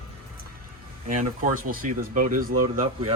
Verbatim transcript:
And of course, we'll see this boat is loaded up. We have